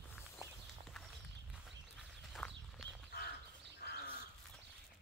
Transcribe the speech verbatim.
(no speech)